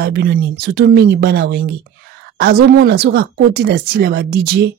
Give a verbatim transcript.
bino nini surtout mingi bana wengi azomona soka koti na style ba D J